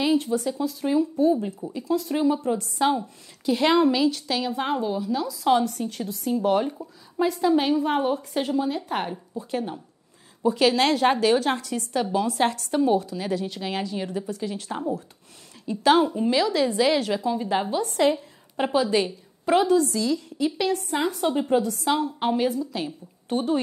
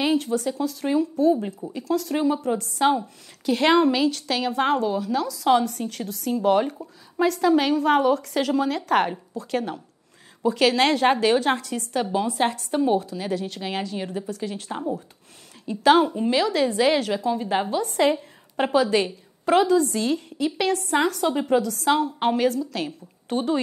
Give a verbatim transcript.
você construir um público e construir uma produção que realmente tenha valor, não só no sentido simbólico, mas também um valor que seja monetário. Por que não? Porque, né, já deu de artista bom ser artista morto, né, da gente ganhar dinheiro depois que a gente está morto. Então, o meu desejo é convidar você para poder produzir e pensar sobre produção ao mesmo tempo. Tudo isso